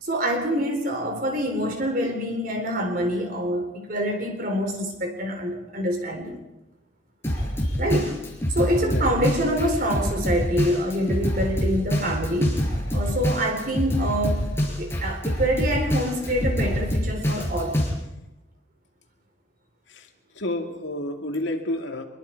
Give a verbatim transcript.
So I think is uh, for the emotional well-being and harmony, or equality promotes respect and un- understanding, right? So it's a Right. foundation of a strong society, uh, gender equality in the family. Uh, so I think uh, e- uh, equality at homes create a better future for all. So, uh, would you like to uh,